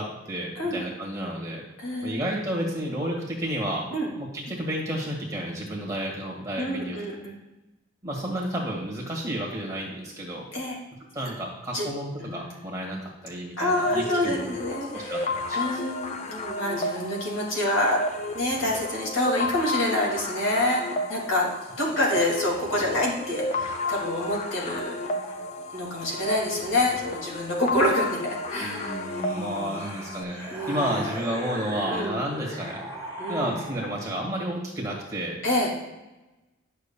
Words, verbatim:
あってみたいなうん。感じなので、ま、意へえ。外と別に労力的には、うん。もう結局勉強しなきゃいけないので、自分の大学の大うんうん学院に行くと。うん。ま、そんなに多分難しいわけじゃないんですけど、ええ。ま、ちょっとなんか過じ去問とかがもらえなかったりみたいな、ああ、そうで不利益な部分はすね。少しあったりしますね。うーん、うん、ま、自分の気持ちはね、大切にした方がいいかもしれないですね。なんかどっかでそう、ここじゃないって多分思ってるのかもしれないですよね、その自分の心がね。うーん、まあ、なんですかね。今自分が思うのは、うん。なんですかね、うん。今住んでる街があんまり大きくなくてええ。